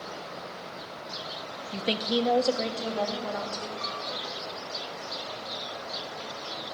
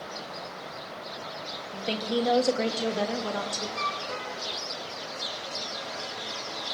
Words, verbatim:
You think he knows a great deal better what ought to be?